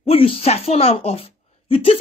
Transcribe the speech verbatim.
When you siphon am off, you think